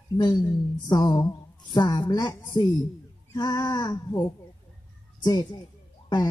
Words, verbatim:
หนึ่งสองสามและสี่ห้าหกเจ็ดแปด